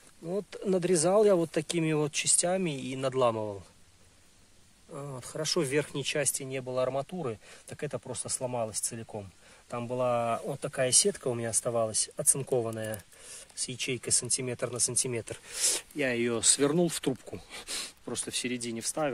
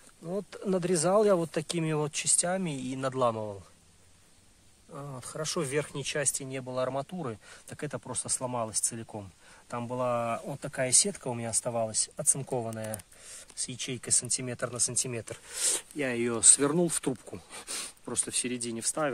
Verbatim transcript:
Вот надрезал я вот такими вот частями и надламывал. Вот, хорошо в верхней части не было арматуры, так это просто сломалось целиком. Там была вот такая сетка у меня оставалась, оцинкованная, с ячейкой сантиметр на сантиметр. Я ее свернул в трубку, просто в середине вставил.